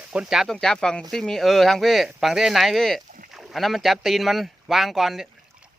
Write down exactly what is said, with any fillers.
คนจับต้องจับฝั่งที่มีเออทางพี่ฝั่งที่ไอ้ไหนพี่อันนั้นมันจับตีนมันวางก่อน